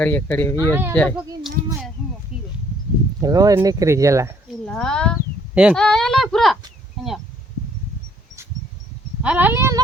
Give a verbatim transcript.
કરીએ કરીએ વિયો જાય લોય નીકળી ગયેલા એમ એ લે પૂરા અહીંયા હાલ હાલ